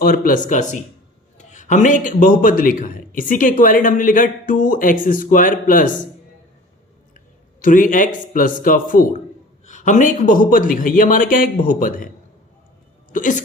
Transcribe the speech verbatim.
और प्लस का सी। हमने एक बहुपद लिखा है, इसी के इक्विवेलेंट हमने लिखा to x square plus three x plus का फोर। हमने एक बहुपद लिखा, ये हमारा क्या है, एक बहुपद है। तो इस